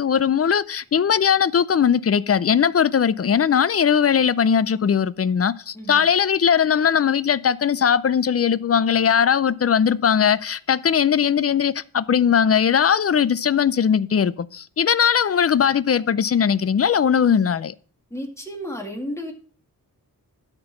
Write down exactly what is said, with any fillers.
ஒரு முழு நிம்மதியான தூக்கம் வந்து கிடைக்காது. என்ன பொறுத்தவரைக்கும். ஏன்னா நானும் இரவு வேளையில பணியாற்றக்கூடிய ஒரு பெண் தான். ம்ஹ்ம். காலையில வீட்ல இருந்தோம்னா, நம்ம வீட்ல டக்குன்னு சாப்பிடுன்னு சொல்லி எழுப்புவாங்க. இல்ல யாராவது ஒருத்தர் வந்திருப்பாங்க. டக்குன்னு எந்திரி, எந்திரி, எந்திரி அப்படிம்பாங்க. ஏதாவது ஒரு டிஸ்டர்பன்ஸ் இருந்துகிட்டே இருக்கும். இதனால உங்களுக்கு பாதிப்பு ஏற்பட்டுச்சுன்னு நினைக்கிறீங்களா? இல்ல உணவுகள்னாலயா? நிச்சயமா ரெண்டு